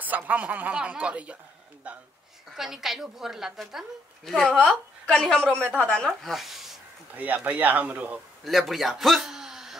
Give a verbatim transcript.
सब हम हम हम हम करैया दान कनी काइलो भोर ला ददन हो हो कनी हमरो में धदा ना भैया भैया हमरो हो ले बुढ़िया खुश